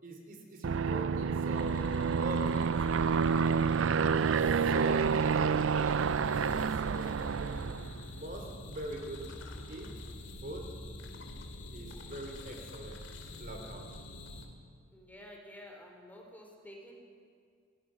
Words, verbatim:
is is is important for most very good eat food is very excellent local. Yeah, yeah, um, locals taken